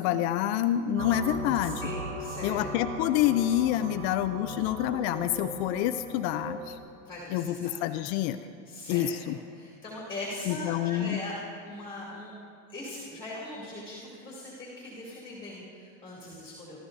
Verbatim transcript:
Trabalhar não é verdade. Sim, Eu até certo. poderia me dar ao luxo de não trabalhar, mas se eu for estudar, Vai eu vou precisar. precisar de dinheiro. Isso. Certo. Então essa já Então é uma um esse já é um objetivo que você tem que definir bem antes de escolher o